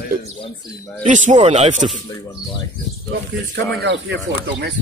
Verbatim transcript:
You swore an oath to... Look, he's coming out here for a domestic.